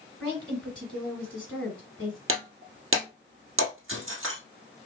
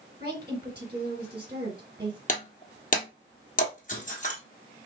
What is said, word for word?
Frank, in particular, was disturbed. They